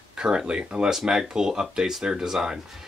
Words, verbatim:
currently, unless Magpul updates their design.